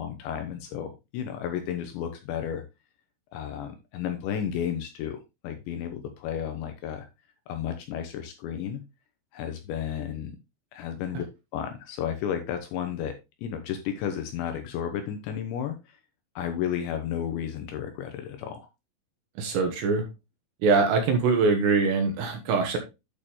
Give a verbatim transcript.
long time, and so, you know, everything just looks better. Um, and then playing games too, like being able to play on like a a much nicer screen has been has been good fun. So I feel like that's one that, you know, just because it's not exorbitant anymore, I really have no reason to regret it at all. It's so true. Yeah, I completely agree. And gosh,